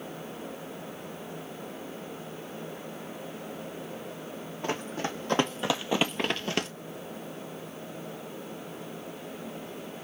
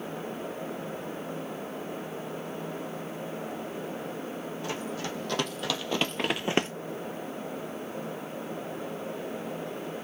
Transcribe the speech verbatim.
(no speech)